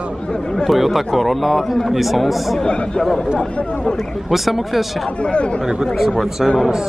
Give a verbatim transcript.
تويوتا كورولا ايسونس. والسمك فيها الشيخ؟ غادي يقول لك سبعة وتسعين ونص.